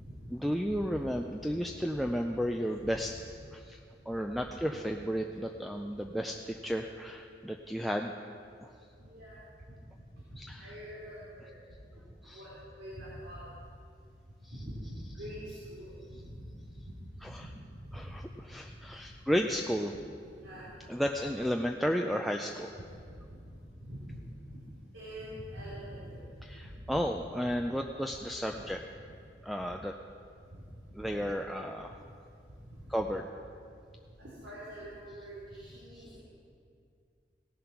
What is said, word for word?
Do you remember? Do you still remember your best, or not your favorite, but um the best teacher that you had? Grade school. That's in elementary or high school? Oh, and what was the subject uh, that they are uh, covered? As far as I remember, cheesy.